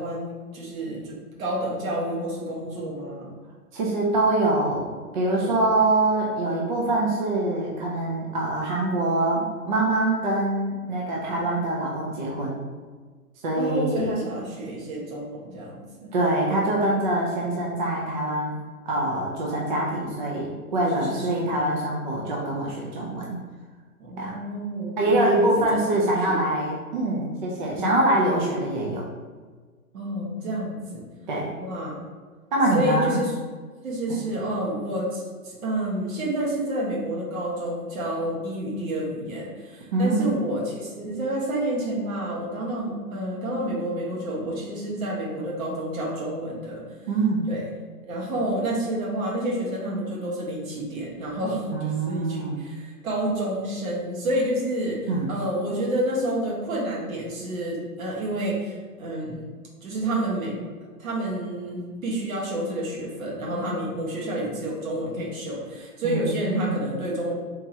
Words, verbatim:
就是就高等教育或是工作吗？其实都有，比如说有一部分是可能呃韩国妈妈跟那个台湾的老公结婚，所哦，所以他以想要学一些中文这样子。对，他就跟着先生在台湾呃组成家庭，所以为了适应台湾生活，就跟我学中文。这样，哦，也有一部分是想要来，嗯，谢谢，想要来留学的也有。哦，这样子。对，哇，那么所以就是你呢？是是是哦，我嗯现在是在美国的高中教英语第二语言，但是嗯我其实大概三年前吧，我刚到嗯刚到美国没多久，我其实是在美国的高中教中文的。嗯对，然后那些的话，那些学生他们就都是零起点，然后就是一群嗯高中生，所以就是嗯呃，我觉得那时候的困难点是呃，因为嗯，就是他们每他们必须要修这个学分，然后他们我们学校也只有中文可以修，所所以有些人他可嗯能对中